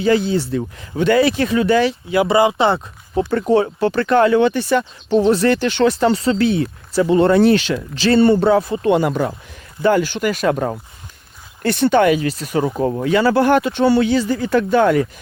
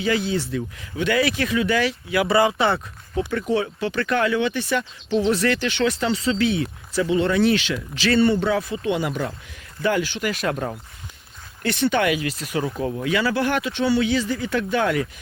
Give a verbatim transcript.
я їздив. В деяких людей я брав так, поприкол... поприкалюватися, повозити щось там собі. Це було раніше. Джинму брав, фотона брав. Далі, що то я ще брав? І Сентая двісті сорок. Я на багато чому їздив і так далі.